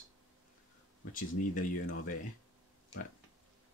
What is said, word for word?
which is neither here nor there, but